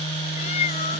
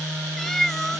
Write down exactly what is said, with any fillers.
(no speech)